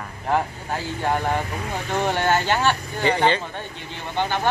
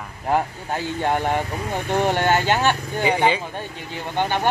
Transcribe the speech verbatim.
Dạ, tại vì giờ là cũng trưa là vắng á, chứ hiện, đông rồi tới chiều chiều bà con đông lắm.